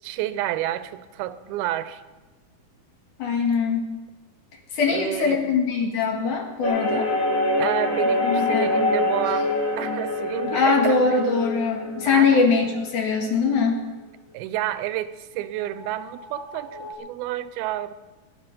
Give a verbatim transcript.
şeyler ya, çok tatlılar. Aynen. Senin Ee, yükselenin neydi abla bu arada? e, Benim yükselenim de boğa. Senin gibi. Aa, doğru doğru. Sen de yemeği çok seviyorsun değil mi? Ya evet, seviyorum. Ben mutfaktan çok yıllarca